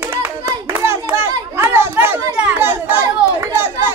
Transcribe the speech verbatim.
Leaders back. Leaders back. Leaders back. Leaders back.